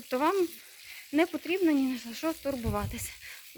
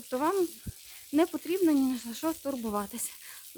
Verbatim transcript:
то вам не потрібно ні за що турбуватися.